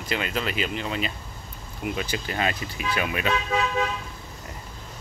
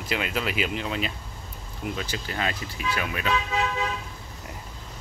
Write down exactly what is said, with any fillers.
Chiếc này rất là hiếm nha các bạn nhé, không có chiếc thứ hai trên thị trường mấy đâu.